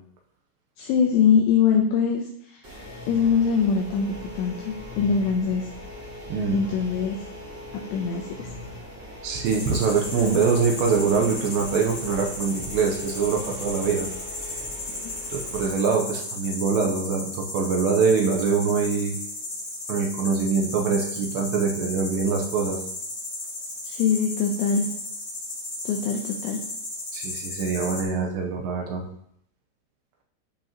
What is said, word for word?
Sí, sí, igual pues eso no se demora tampoco tanto, el de francés. Entonces, apenas es. Sí, pues hacer como un B dos ahí para asegurarlo y pues Nata dijo que no era como el inglés, que eso dura para toda la vida. Entonces por ese lado pues también bolas, o sea, toca volverlo a hacer y lo hace uno ahí con el conocimiento fresquito antes de que se le olviden las cosas. Sí, sí, total, total, total. Sí, sí, sería buena idea hacerlo, la verdad.